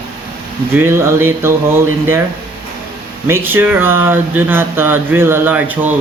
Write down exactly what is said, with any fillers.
drill a little hole in there. Make sure uh, do not uh, drill a large hole